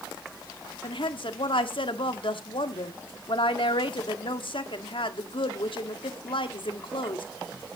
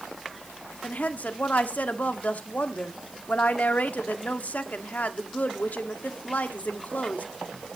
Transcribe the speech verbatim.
And hence at what I said above dost wonder, when I narrated that no second had the good which in the fifth light is enclosed,